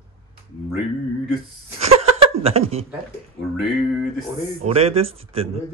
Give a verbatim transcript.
お礼です何？お礼です。お礼ですって言ってんの？